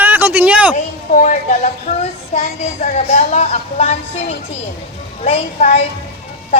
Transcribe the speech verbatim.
Continue. Lane four, De La Cruz, Candice Arabella, Aklan Swimming Team. Lane five,